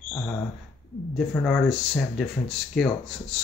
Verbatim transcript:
Uh, different artists have different skills.